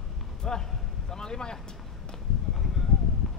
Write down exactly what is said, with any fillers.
Wah, sama lima ya?